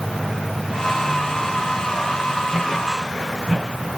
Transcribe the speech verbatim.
(no speech)